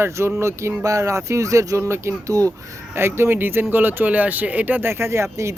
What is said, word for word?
জন্য কিংবা রাফিউজের জন্য কিন্তু একদমই ডিজাইনগুলো চলে আসে। এটা দেখা যায় আপনি